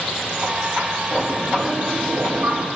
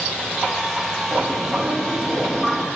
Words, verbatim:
(no speech)